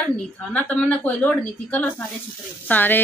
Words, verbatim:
नहीं था ना, तमन्ना कोई लोड नहीं थी, कलर सारे सुथरे सारे